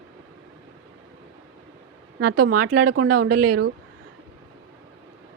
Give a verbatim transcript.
నాతో మాట్లాడకుండా ఉండలేరు.